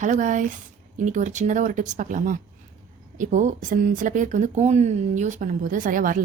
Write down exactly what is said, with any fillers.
Hello guys, இன்றைக்கி ஒரு சின்னதாக ஒரு டிப்ஸ் பார்க்கலாமா? இப்போது சில சில பேருக்கு வந்து கோன் யூஸ் பண்ணும்போது சரியாக வரல,